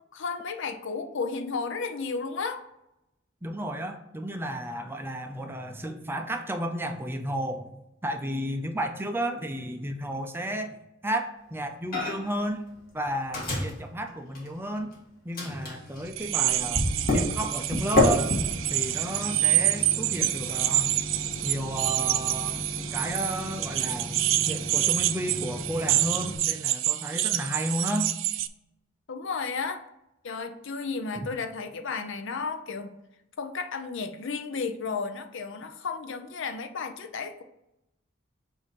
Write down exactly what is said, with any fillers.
hơn mấy bài cũ của Hiền Hồ rất là nhiều luôn á. Đúng rồi á, đúng như là gọi là một ờ, sự phá cách trong âm nhạc của Hiền Hồ. Tại vì những bài trước á, thì Hiền Hồ sẽ hát nhạc du dương hơn và thể hiện giọng hát của mình nhiều hơn. Nhưng mà tới cái bài ờ, Em khóc ở trong lớp á, thì nó sẽ xuất hiện được ờ, nhiều ờ, cái ờ, gọi là hiện của trong em vê của cô nàng hơn, nên là tôi thấy rất là hay luôn á. Đúng rồi á. Trời, chưa gì mà tôi đã thấy cái bài này nó kiểu phong cách âm nhạc riêng biệt rồi, nó kiểu nó không giống như là mấy bài trước đấy.